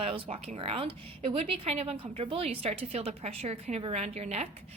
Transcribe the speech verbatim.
I was walking around. It would be kind of uncomfortable. You start to feel the pressure kind of around your neck,